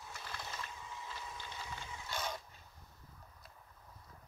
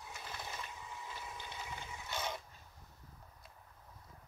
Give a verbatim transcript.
(no speech)